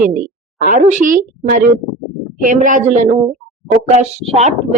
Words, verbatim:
ఆ ఋషి మరియు హేమరాజులను ఒక షార్ట్